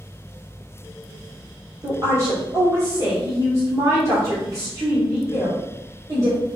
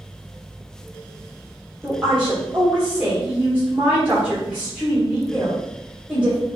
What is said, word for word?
Though I shall always say he used my daughter extremely ill, in